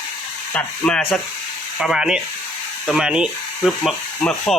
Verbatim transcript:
ตัดมาสักประมาณนี้ประมาณนี้ปึ๊บมามาครอบ